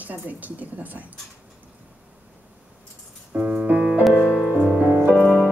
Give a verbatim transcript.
聞かずに聴いてください。